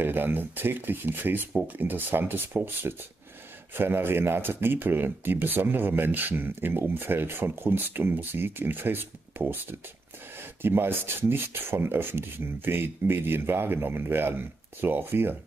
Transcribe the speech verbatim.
täglich in Facebook Interessantes postet. Ferner Renate Riepel, die besondere Menschen im Umfeld von Kunst und Musik in Facebook postet, die meist nicht von öffentlichen Medien wahrgenommen werden, so auch wir.